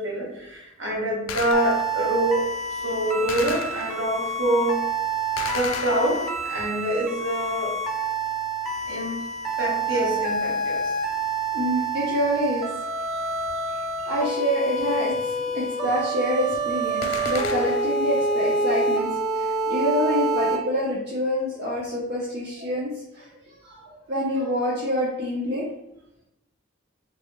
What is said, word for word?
and at the row, so roll and of uh, the crowd and is uh, infectious, infectious. Mm, it really is. I share it has it's the shared experience, the collective exp- excitements. Do you have any particular rituals or superstitions when you watch your team play?